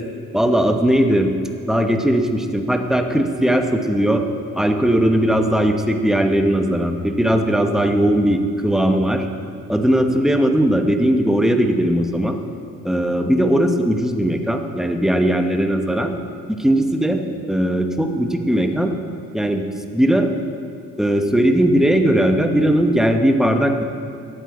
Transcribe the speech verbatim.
Vallahi adı neydi? Daha geçen içmiştim. Hatta kırk C L satılıyor. Alkol oranı biraz daha yüksek diğerlerine nazaran ve biraz biraz daha yoğun bir kıvamı var. Adını hatırlayamadım da dediğin gibi oraya da gidelim o zaman. Ee, bir de orası ucuz bir mekan. Yani diğer yerlere nazaran. İkincisi de e, çok butik bir mekan. Yani bira, e, söylediğim biraya göre aga, biranın geldiği bardak